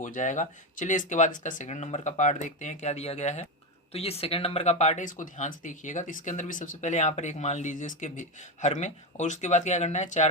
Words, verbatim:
हो जाएगा। चलिए इसके बाद इसका सेकंड नंबर का पार्ट देखते हैं क्या दिया गया है। तो ये सेकंड नंबर का पार्ट है, इसको ध्यान से देखिएगा। तो इसके अंदर भी सबसे पहले यहाँ पर एक मान लीजिए इसके हर में, और उसके बाद क्या करना है, चार